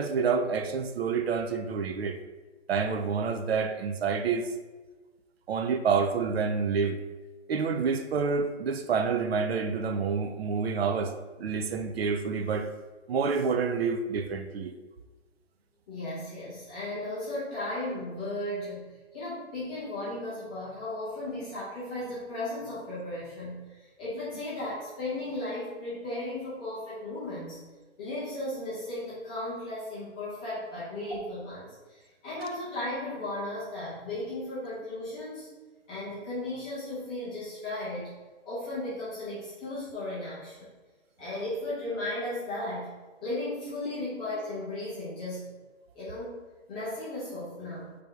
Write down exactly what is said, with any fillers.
without action slowly turns into regret. Time would warn us that anxiety is only powerful when lived. It would whisper this final reminder into the mo- moving hours. Listen carefully, but more importantly, live differently. Yes, yes. And also, time would, you know, begin warning us about how often we sacrifice the presence of preparation. It would say that spending life preparing for perfect moments leaves us missing the countless imperfect but meaningful ones. And also, time would warn us that waiting for conclusions and the conditions to feel just right often becomes an excuse for inaction. And it would remind us that living fully requires embracing just you know, messiness of now.